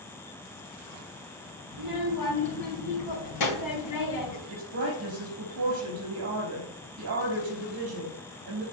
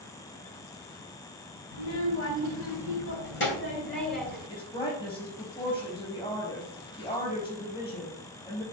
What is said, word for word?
Its brightness is proportional to the order, the order to division, and the